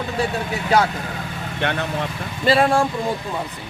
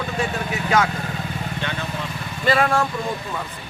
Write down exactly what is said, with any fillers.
दे करके क्या करें। क्या नाम है आपका? मेरा नाम प्रमोद कुमार सिंह।